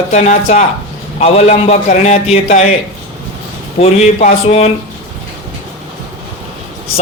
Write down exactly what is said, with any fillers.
वर्तनाचा अवलंब करण्यात येत आहे. पूर्वीपासून